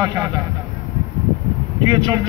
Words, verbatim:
माशाअल्लाह ये